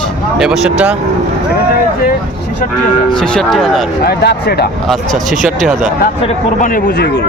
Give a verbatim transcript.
এবছরটা ছেষট্টি হাজার। আচ্ছা ছেষট্টি হাজার। কোরবানি বুঝে গেল।